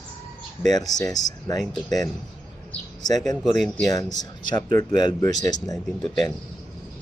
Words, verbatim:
verses nine to ten. Second Corinthians chapter twelve verses nineteen to ten.